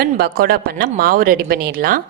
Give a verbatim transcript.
பக்கோடா பண்ண மாவு ரெடி பண்ணிடலாம்.